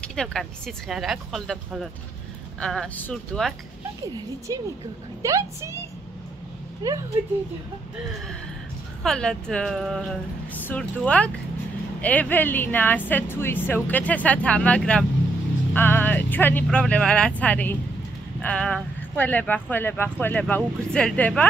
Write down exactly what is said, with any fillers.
კიდევ კარგი სიცხე არ აქვს, ხოლმე და მხოლოდ აა სურდო აქვს. რა გერალი ჩემი გოგო? დაცი? რა ოდედა? ხოლოდ სურდო აქვს. ეველინა ასე თუ ისე უკეთესათა, მაგრამ აა ჩვენი პრობლემა რაც არის აა ხველება, ხველება, ხველება უგრძელდება.